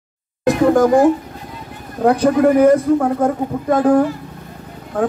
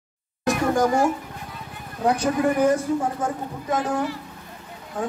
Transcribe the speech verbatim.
రక్షకుడైన యేసు మన కొరకు పుట్టాడు.